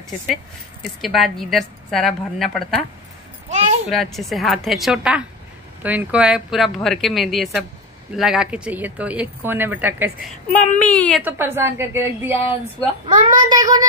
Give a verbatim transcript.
अच्छे से। इसके बाद इधर सारा भरना पड़ता, पूरा अच्छे से। हाथ है छोटा तो इनको है पूरा भर के मेहंदी ये सब लगा के चाहिए। तो एक कोने बेटा कैसे, मम्मी ये तो परेशान करके रख दिया है अंशुआ। मम्मा देखो ना